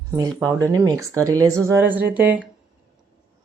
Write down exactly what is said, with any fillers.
Milk પાવડરને mix કરી લઈશું સરસ રીતે.